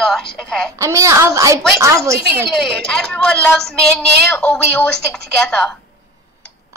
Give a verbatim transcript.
gosh, okay. I mean, I've, I, Which I've always do you? Everyone loves me and you, or we all stick together?